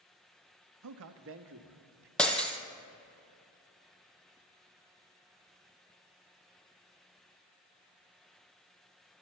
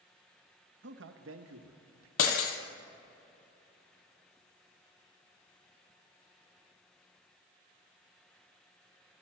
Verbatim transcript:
Pocock, Vancouver.